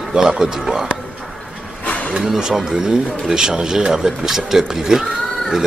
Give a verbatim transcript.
dans la Côte d'Ivoire. Et nous nous sommes venus pour échanger avec le secteur privé